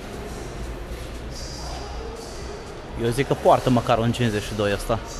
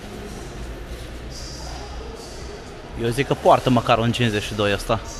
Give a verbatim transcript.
Eu zic că poartă măcar un cincizeci și doi ăsta.